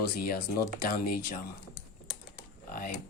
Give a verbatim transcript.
He has not damaged um I